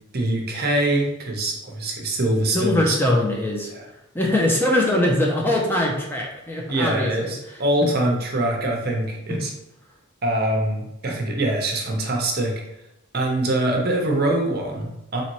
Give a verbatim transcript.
the U K, because obviously Silver Silverstone is Silverstone is an all-time track. Yeah, it's all-time track. I think it's um, I think it, yeah, it's just fantastic, and uh, a bit of a rogue one. I,